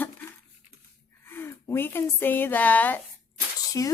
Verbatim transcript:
we can say that two